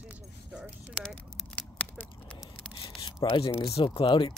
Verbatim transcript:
See some stars tonight. Surprising, it's so cloudy.